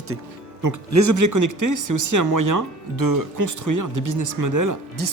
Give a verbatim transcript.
Donc les objets connectés, c'est aussi un moyen de construire des business models